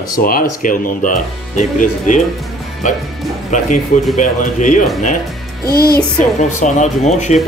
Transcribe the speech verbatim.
Soares, que é o nome da, da empresa dele. Pra quem for de Uberlândia aí, ó, né? Isso. É um profissional de mão cheia.